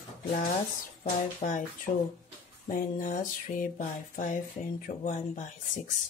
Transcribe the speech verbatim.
plus five by two minus three by five into one by six.